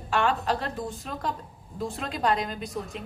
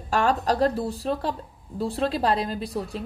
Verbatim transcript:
आप अगर दूसरों का दूसरों के बारे में भी सोचेंगे